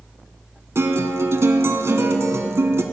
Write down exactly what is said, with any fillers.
(no speech)